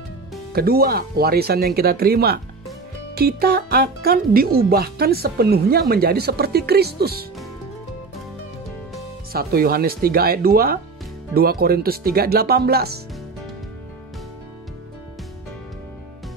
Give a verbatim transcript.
Kedua, warisan yang kita terima. Kita akan diubahkan sepenuhnya menjadi seperti Kristus. satu Yohanes tiga ayat dua, dua Korintus tiga ayat delapan belas.